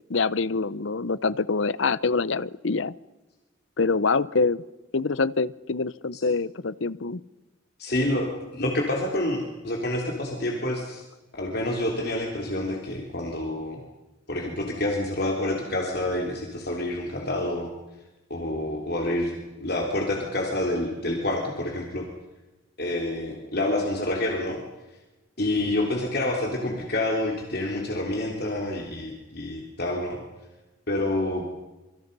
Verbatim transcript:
de abrirlo, no, no tanto como de, ah, tengo la llave y ya. Pero wow, qué, qué interesante, qué interesante pasatiempo. Sí, lo, lo que pasa con, o sea, con este pasatiempo es, al menos yo tenía la impresión de que cuando, por ejemplo, te quedas encerrado fuera de tu casa y necesitas abrir un candado o, o abrir la puerta de tu casa del, del cuarto, por ejemplo, eh, le hablas a un cerrajero, ¿no? Y yo pensé que era bastante complicado y que tienen mucha herramienta y, y tal, ¿no? Pero